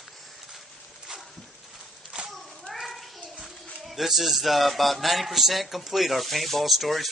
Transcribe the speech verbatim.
This is uh, about ninety percent complete, our paintball storage